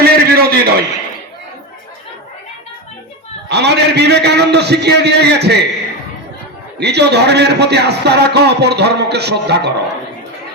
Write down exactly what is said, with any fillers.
বিরোধী নই। আমাদের বিবেকানন্দ শিখিয়ে দিয়ে গেছে, নিজ ধর্মের প্রতি আস্থা রাখো, অপর ধর্মকে শ্রদ্ধা করো।